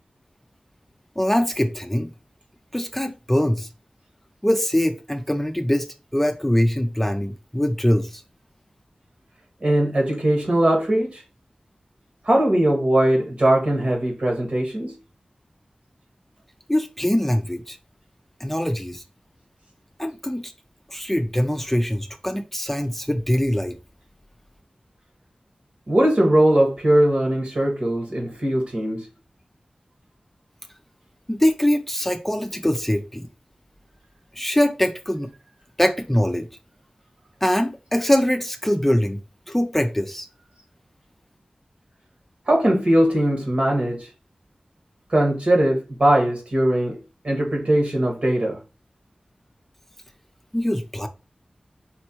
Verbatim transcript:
Landscape thinning, prescribed burns with safe and community based evacuation planning with drills. In educational outreach, how do we avoid jargon heavy presentations? Use plain language, analogies, and concrete demonstrations to connect science with daily life. What is the role of peer learning circles in field teams? They create psychological safety, share tactical, tactic knowledge, and accelerate skill building through practice. How can field teams manage cognitive bias during interpretation of data? Use